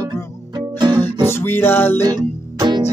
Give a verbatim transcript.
Sweet Eileen.